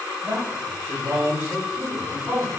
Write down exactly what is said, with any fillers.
That should buy him some tickets and bond.